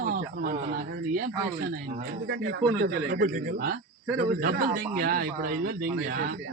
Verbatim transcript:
డబ్బులు తెంగా ఇప్పుడు ఐదు వేలు తెంగా